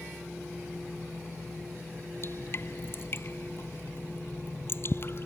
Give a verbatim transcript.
(no speech)